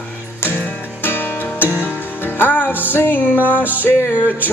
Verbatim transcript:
I've seen my share of